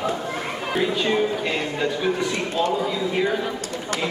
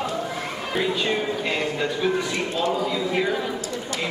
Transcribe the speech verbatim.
Greet you, and it's good to see all of you here.